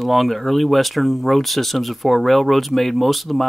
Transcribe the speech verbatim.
along the early western road systems before railroads made most of the